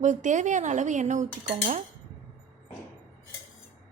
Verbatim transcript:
உங்களுக்கு தேவையான அளவு எண்ணெய் ஊற்றிக்கோங்க.